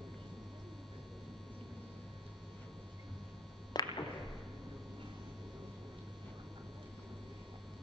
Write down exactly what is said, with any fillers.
(no speech)